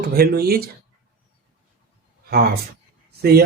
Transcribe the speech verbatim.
value is half.